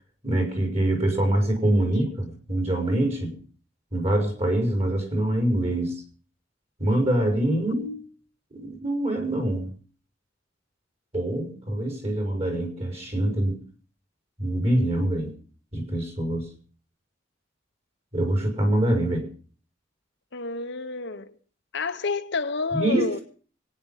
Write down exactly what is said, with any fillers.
né, que, que o pessoal mais se comunica mundialmente, em vários países, mas acho que não é inglês. Mandarim não é, não. Ou talvez seja mandarim, porque a China tem um bilhão, velho, de pessoas. Eu vou chutar mandarim, velho. Hum, acertou! Isso!